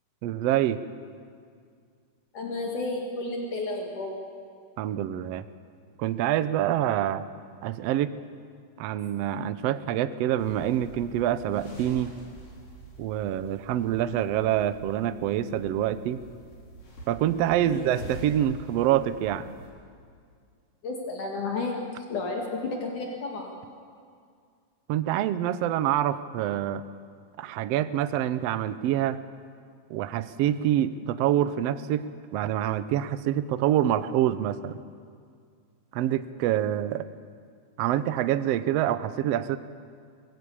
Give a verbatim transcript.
ازيك؟ أنا زي الفل، انت ايه الأخبار؟ الحمد لله. كنت عايز بقى أسألك عن عن شوية حاجات كده، بما إنك أنت بقى سبقتيني والحمد لله شغالة شغلانة كويسة دلوقتي، فكنت عايز أستفيد من خبراتك يعني. اسأل، أنا معاك، لو عرفت أفيدك أفيدك طبعا. كنت عايز مثلا أعرف آه، حاجات مثلا أنت عملتيها وحسيتي تطور في نفسك، بعد ما عملتيها حسيتي بتطور ملحوظ مثلا عندك. آه، عملتي حاجات زي كده أو حسيتي الإحساس؟